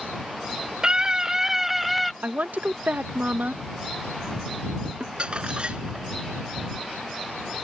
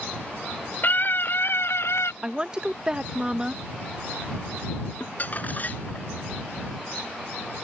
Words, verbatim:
I want to go back, Mama.